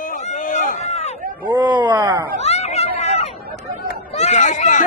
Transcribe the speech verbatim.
Boa! Boa!